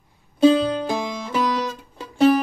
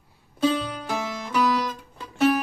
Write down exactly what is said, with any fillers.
(no speech)